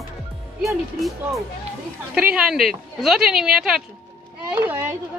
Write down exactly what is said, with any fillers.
Hiyo ni three hundred. three hundred. Zote ni mia tatu. Eh, hiyo hizo